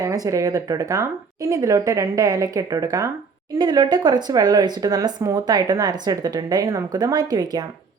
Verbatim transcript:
തേങ്ങ ചിരകിയത് ഇട്ട് കൊടുക്കാം. ഇനി ഇതിലോട്ട് രണ്ട് ഏലക്ക ഇട്ട് കൊടുക്കാം. ഇനി ഇതിലോട്ട് കുറച്ച് വെള്ളം ഒഴിച്ചിട്ട് നല്ല സ്മൂത്തായിട്ടൊന്ന് അരച്ചെടുത്തിട്ടുണ്ട്. ഇനി നമുക്കിത് മാറ്റി വയ്ക്കാം.